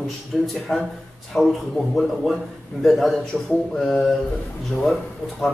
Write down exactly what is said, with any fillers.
تسجلوا الامتحان تحاولوا تخدموه هو الاول، من بعد غادي تشوفوا الجواب وتقارنوا.